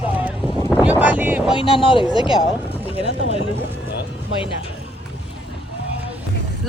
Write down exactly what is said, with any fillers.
योपालि मैना नरहेछ क्या हो, देखेर नि त मैले मैना।